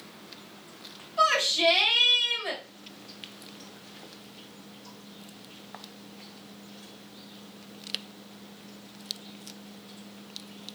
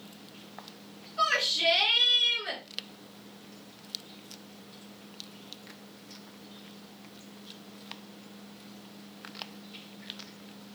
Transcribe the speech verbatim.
For shame!